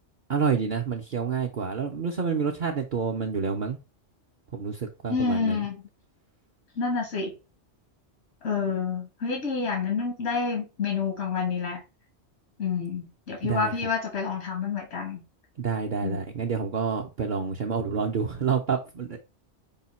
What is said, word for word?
อร่อยดีนะมันเคี้ยวง่ายกว่าแล้วรู้สึกมันมีรสชาติในตัวมันอยู่แล้วมั้งผมรู้สึกว่าอืประมาณนั้นมนั่นน่ะสิเออเฮ้ยดีอ่ะนั้นได้เมนูกลางวันนี้แหละอืมเดี๋ยวพี่ได้ว่าพี่ครับว่าจะไปลองทำมันเหมือนกันได้ได้อืมได้งั้นเดี๋ยวผมก็ไปลองใช้หม้ออบลมร้อนดูลองปรับ